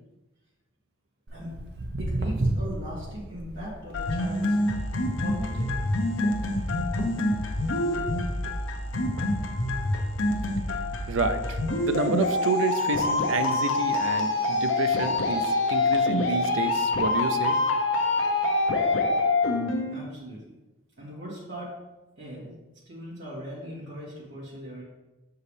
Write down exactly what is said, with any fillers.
and it leaves a lasting impact on the child's cognitive. Right. The number of students facing anxiety and depression is increasing these days. What do you say? Absolutely. And the worst part is students are rarely encouraged to pursue their